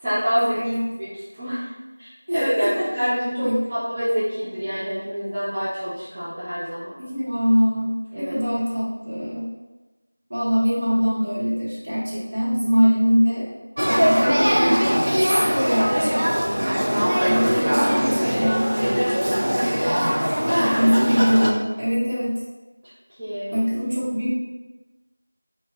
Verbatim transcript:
Sen daha zekisin büyük ihtimal. Evet ya kız kardeşim çok tatlı ve zekidir. Yani hepimizden daha çalışkandı her zaman. Ya ne Evet. kadar tatlı. Valla benim ablam da öyledir gerçekten. Bizim ailenin de öğretmen öğrencisi oluyordu. Öğretmen öğrencisi. Aa süper. Evet evet. Ki Bakalım çok büyük